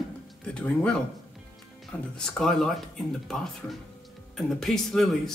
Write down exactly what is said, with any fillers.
They're doing well under the skylight in the bathroom. And the peace lilies